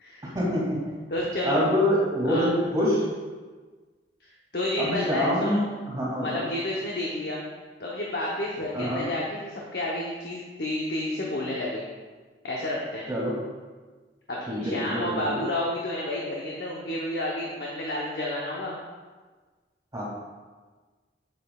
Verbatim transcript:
तो चलो। अब वो हाँ, लड़की खुश। तो ये अपने बंदा है, काम। सुनो, हाँ हाँ मतलब बताओ। ये तो इसने देख लिया। तो अब ये वापस घर के हाँ अंदर हाँ जाके ये सबके आगे ये चीज तेजी तेजी से बोलने लगे। ऐसा रखते हैं। चलो अब ठीक है ठीक श्याम है और बिल्कुल। बाबू राव भी तो हैं भाई घर के अंदर, उनके भी आगे मन में लालच जगाना होगा। हाँ